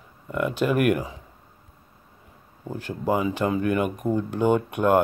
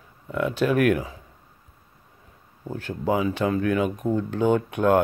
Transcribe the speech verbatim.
I tell you, you know, which a bantam doing a good blood clot.